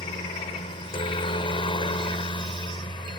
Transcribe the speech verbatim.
(no speech)